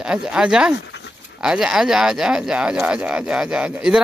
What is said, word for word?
आजा आजा आजा आजा आजा आजा आजा आजा आजा इधर